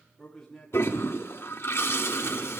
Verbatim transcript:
Broke his neck.